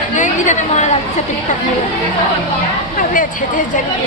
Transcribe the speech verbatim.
Ngayon, hindi na may mga sa TikTok mo yun. Kaya, chetes dyan.